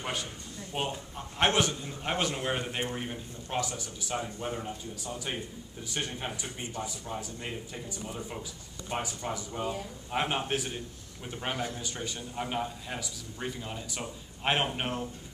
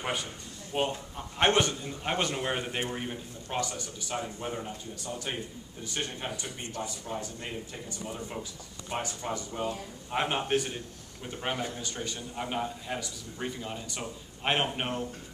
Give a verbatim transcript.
Question. Well, I wasn't in, I wasn't aware that they were even in the process of deciding whether or not to do that. So I'll tell you, the decision kind of took me by surprise. It may have taken some other folks by surprise as well. I've not visited with the Brownback administration. I've not had a specific briefing on it, so I don't know